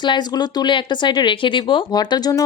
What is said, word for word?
স্লাইসগুলো তুলে একটা সাইডে রেখে দিব। ভর্তার জন্য